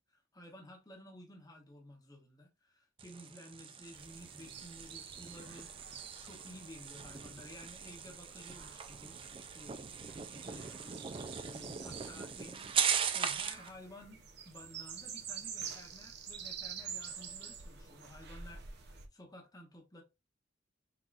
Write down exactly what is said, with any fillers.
Hayvan haklarına uygun halde olmak zorunda. Temizlenmesi, günlük besinleri, suları çok iyi veriliyor hayvanlar. Yani evde bakılıyor. Hatta her hayvan barınağında bir tane veteriner ve veteriner yardımcıları çalışıyor. Hayvanlar sokaktan topla